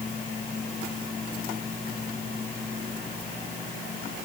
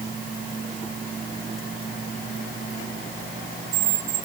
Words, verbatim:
(no speech)